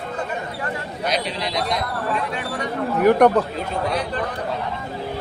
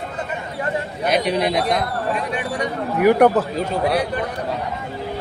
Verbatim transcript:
YouTube YouTube